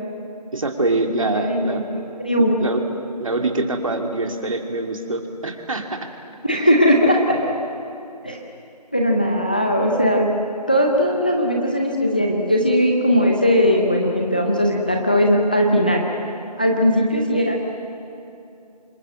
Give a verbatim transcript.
Esa fue la la la u Triunfo. la única etapa universitaria que me gustó. Pero nada, o sea, todo todos los momentos son especiales. Yo sí vi como ese de, bueno, gente, vamos a sentar cabezas al final. Al principio sí era